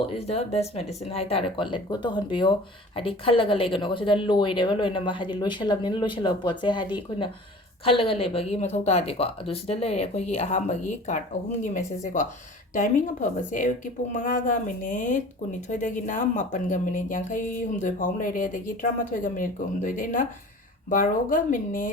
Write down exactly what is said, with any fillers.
is the best medicine hai tare ko let go to hon bio hadi khalaga legano ko sida loi de loi na ma hadi loi shalam nin loi shalab pot se hadi ko na khalaga lebagi mathau ta de ko adu sida le ko gi aham bagi card ohum gi message ko timing of purpose ki pung manga ga minute kuni thoi da gi na mapan ga minute yang khai hum doi phom le re de gi drama thoi ga minute ko hum doi de na baro ga minute